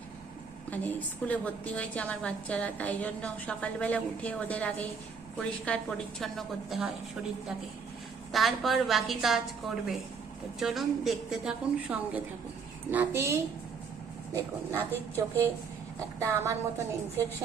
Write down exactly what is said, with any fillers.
মানে স্কুলে ভর্তি হয়েছে আমার বাচ্চারা, তাই জন্য সকালবেলা উঠে ওদের আগে পরিষ্কার পরিচ্ছন্ন করতে হয় শরীরটাকে, তারপর বাকি কাজ করবে। তো চলুন দেখতে থাকুন, সঙ্গে থাকুন। নাতি দেখুন, নাতির চোখে একটা আমার মতন ইনফেকশন